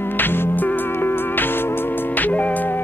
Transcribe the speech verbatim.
(no speech)